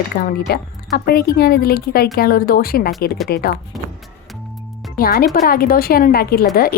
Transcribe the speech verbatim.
എടുക്കാൻ വേണ്ടിയിട്ട്. അപ്പോഴേക്കും ഞാൻ ഇതിലേക്ക് കഴിക്കാനുള്ള ഒരു ദോശ ഉണ്ടാക്കിയെടുക്കട്ടെ കേട്ടോ. ഞാനിപ്പോൾ റാഗി ദോശയാണ് ഉണ്ടാക്കിയിട്ടുള്ളത്.